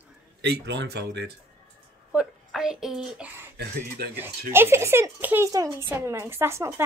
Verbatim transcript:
Eat blindfolded. What I eat? You don't get to choose. If it's in, please don't be cinnamon, because that's not fair.